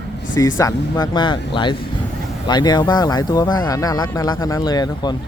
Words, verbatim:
สีสันมากๆหลายหลายแนวบ้างหลายตัวบ้างน่ารักน่ารักทั้งนั้นเลยทุกคน